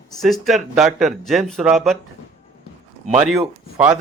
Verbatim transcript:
sister doctor James Robert మరియు father